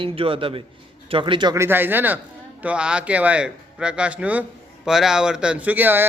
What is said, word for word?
જો તમે ચોકડી ચોકડી થાય છે ને તો આ કહેવાય પ્રકાશનું પરાવર્તન. શું કહેવાય?